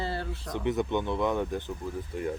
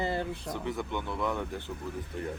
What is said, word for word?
Рушала. Собі запланували, де що буде стояти.